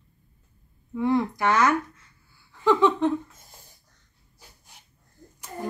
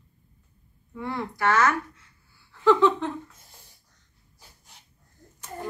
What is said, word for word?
Hmm, kan?